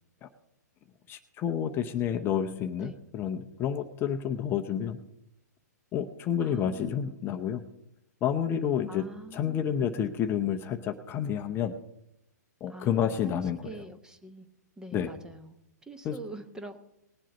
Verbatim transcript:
약 뭐 식초 대신에 넣을 수 있는 네. 그런 그런 것들을 좀 넣어 주면 어 충분히 맛이 아. 좀 나고요. 마무리로 이제 아. 참기름이나 들기름을 살짝 가미하면 어 그 아 맛이 나는 거예요. 맛있게 역시 네 네. 맞아요. 그래서 필수 들어